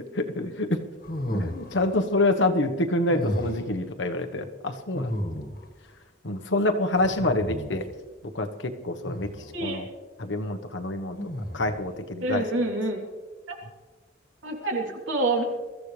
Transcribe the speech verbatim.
ちゃんとそれはちゃんと言ってくれないとその時期にとか言われて、あ、そうなんだ、うん、そんなこう話までできて、僕は結構そのメキシコの食べ物とか飲み物とか開放的で大好きです。わかる。ちょっと